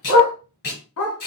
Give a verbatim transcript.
(no speech)